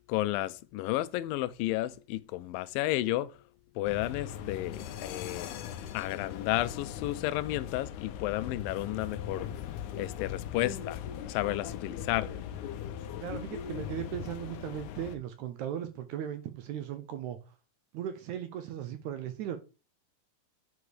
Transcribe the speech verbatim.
con las nuevas tecnologías y con base a ello puedan este, eh, agrandar sus, sus herramientas y puedan brindar una mejor este, respuesta, saberlas utilizar. Claro, fíjate que me quedé pensando justamente en los contadores, porque obviamente pues ellos son como puro Excel y cosas así por el estilo.